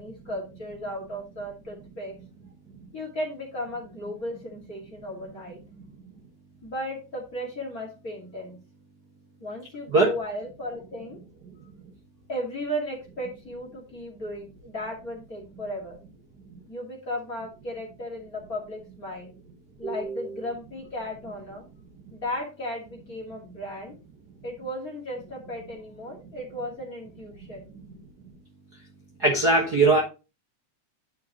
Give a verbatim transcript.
sculptures out of the toothpicks, you can become a global sensation overnight. But the pressure must be intense. Once you go But viral for a thing, everyone expects you to keep doing that one thing forever. You become a character in the public's mind, like the grumpy cat owner. That cat became a brand. It wasn't just a pet anymore, it was an intuition. exactly, you know,